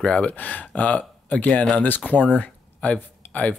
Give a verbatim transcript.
grab it. Uh, again, on this corner, I've I've